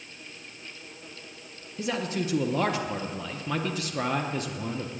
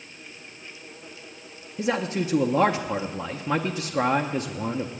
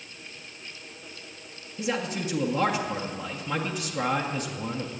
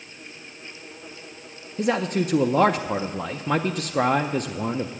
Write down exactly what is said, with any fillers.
His attitude to a large part of life might be described as one of